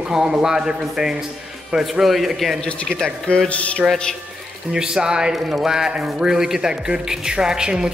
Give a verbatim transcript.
call them a lot of different things, but it's really, again, just to get that good stretch in your side, in the lat, and really get that good contraction with